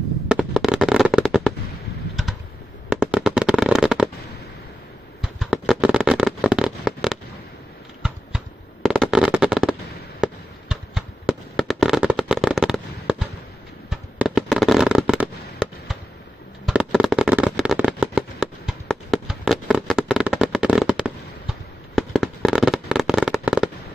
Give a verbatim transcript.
(no speech)